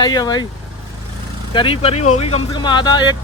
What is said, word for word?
आइए भाई, करीब करीब होगी कम से कम आधा एक